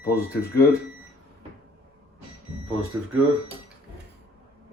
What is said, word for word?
Positive's good. Positive's good.